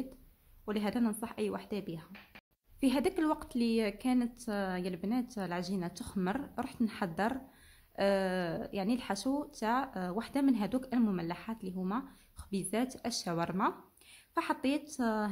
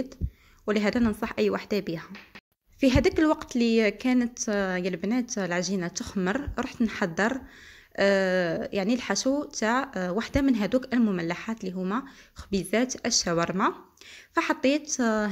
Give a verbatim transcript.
ولهذا ننصح اي وحده بها. في هذاك الوقت اللي كانت يا البنات العجينه تخمر رحت نحضر آه يعني الحشو تاع آه وحده من هذوك المملحات اللي هما خبيزات الشاورما. فحطيت آه